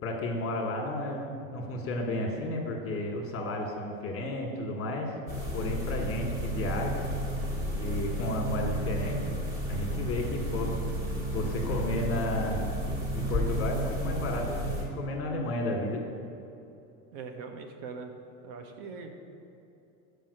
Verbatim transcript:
para quem mora lá não, é, não funciona bem assim, né? Porque os salários são diferentes e tudo mais, porém pra gente que viaja e com a moeda diferente, a gente vê que pô, você comer na, em Portugal é muito mais barato do que comer na Alemanha da vida. É, realmente, cara, eu acho que